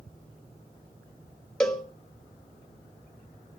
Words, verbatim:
(no speech)